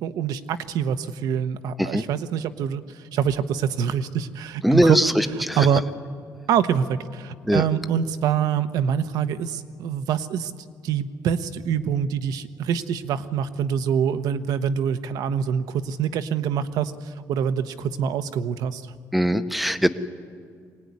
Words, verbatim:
U um dich aktiver zu fühlen. A a ich Mhm. weiß jetzt nicht, ob du d ich hoffe, ich habe das jetzt noch richtig im Ne, das Kopf, ist richtig. aber ah, okay, perfekt. Ja. Ähm, und zwar, äh, meine Frage ist: Was ist die beste Übung, die dich richtig wach macht, wenn du so wenn we wenn du, keine Ahnung, so 'n kurzes Nickerchen gemacht hast oder wenn du dich kurz mal ausgeruht hast? Mhm. J